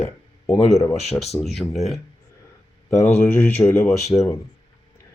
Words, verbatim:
Ona göre başlarsınız cümleye. Ben az önce hiç öyle başlayamadım.